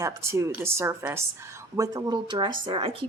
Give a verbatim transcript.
up to the surface with the little dress there. I keep